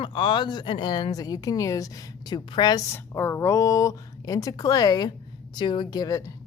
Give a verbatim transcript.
odds and ends that you can use to press or roll into clay to give it